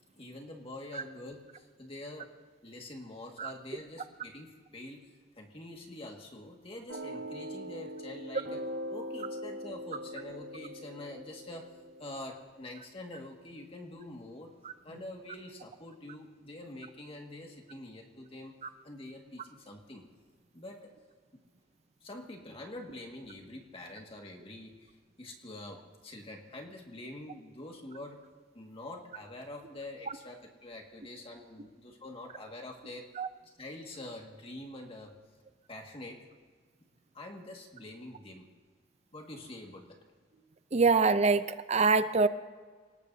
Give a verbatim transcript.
Even the boy or girl, they are less in marks or they are just getting failed continuously also, they are just encouraging their child like, uh, okay, it's that uh, fourth standard, okay, it's uh, ni- just a uh, uh, ninth standard, okay, you can do more, and uh, we'll support you. They are making and they are sitting near to them and they are teaching something. But some people, I'm not blaming every parents or every is to uh, children, I'm just blaming those who are not aware of their extracurricular activities and those who are not aware of their child's uh, dream and uh, passionate. I'm just blaming them. What do you say about that? Yeah, like I totally